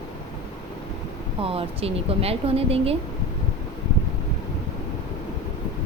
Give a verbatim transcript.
और चीनी को मेल्ट होने देंगे।